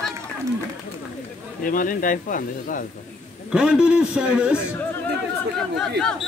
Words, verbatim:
Continuous service.